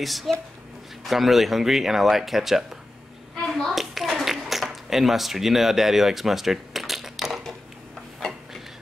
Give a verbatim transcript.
Yep. I'm really hungry and I like ketchup. And mustard. And mustard. You know how Daddy likes mustard.